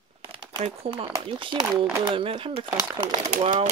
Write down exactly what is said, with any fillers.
달콤함 육십오 그램에 삼백사십 칼로리. 와우.